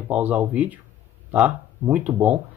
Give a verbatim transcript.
Pausar o vídeo, tá? Muito bom.